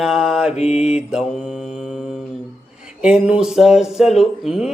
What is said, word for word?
આવી દઉં એનું સસલું